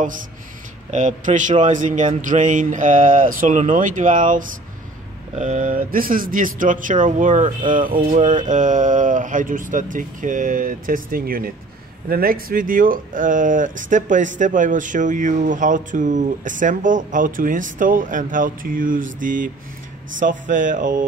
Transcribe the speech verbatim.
uh, pressurizing and drain uh, solenoid valves. Uh, this is the structure over uh, over uh, hydrostatic uh, testing unit. In the next video, uh, step by step, I will show you how to assemble, how to install, and how to use the software or